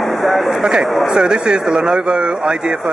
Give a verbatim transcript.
Okay, so this is the Lenovo IdeaPhone